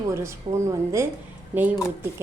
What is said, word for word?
ஒரு ஸ்பூன் வந்து நெய் ஊற்றிக்க.